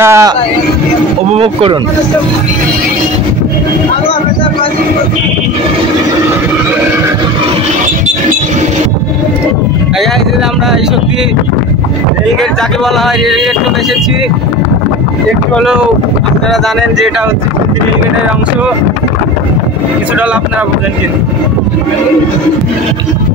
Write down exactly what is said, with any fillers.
উপভোগ করুন। আমরা এই সত্যি রেলগেট যাকে বলা হয় রেলগেট চলে এসেছি। একটু হলেও আপনারা জানেন যে এটা হচ্ছে রেলগেটের অংশ, কিছুটা আপনারা বোঝেন কিন্তু।